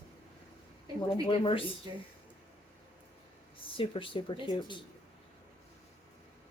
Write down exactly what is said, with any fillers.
Little bloomers. Super, super cute. cute.